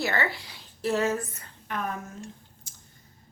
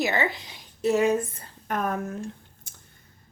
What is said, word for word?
Here is um,